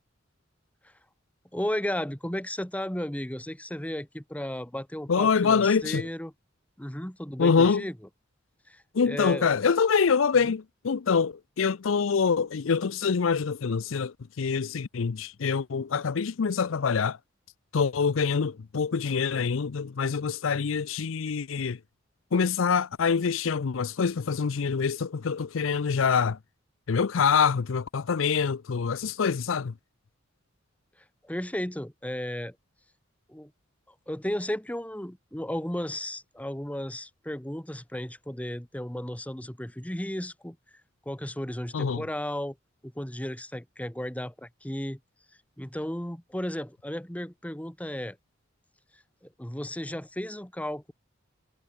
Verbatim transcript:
Oi, Gabi, como é que você tá, meu amigo? Eu sei que você veio aqui para bater um papo Oi, boa noite. financeiro. Uhum, tudo bem Uhum. contigo? Então, É, cara, eu tô bem, eu vou uhum, bem. Então, eu tô, eu tô precisando de uma ajuda financeira porque é o seguinte, eu acabei de começar a trabalhar, tô ganhando pouco dinheiro ainda, mas eu gostaria de começar a investir em algumas coisas para fazer um dinheiro extra porque eu tô querendo já ter meu carro, ter meu apartamento, essas coisas, sabe? perfeito. É, o- eu tenho sempre um, um- algumas, algumas perguntas para a gente poder ter uma noção do seu perfil de risco, qual que é o seu horizonte Uhum. temporal, o quanto de dinheiro que você tá- quer guardar para quê. Então, por exemplo, a minha primeira pergunta é: você já fez o cálculo